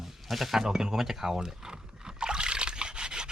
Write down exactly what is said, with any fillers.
เขาจะคัดออกจนก็ไม่จะเขาเลย